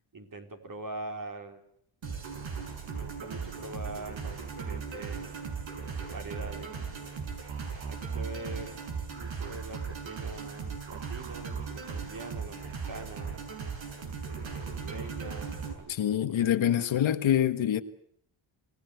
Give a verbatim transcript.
Intento probar, me gusta mucho probar diferentes variedades. Hay que saber sobre la cocina latina, colombiana, la mexicana, la brasileña, Sí, y de Venezuela, ¿qué dirías?